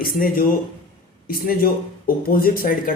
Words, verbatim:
इसने जो इसने जो ऑपोजिट साइड का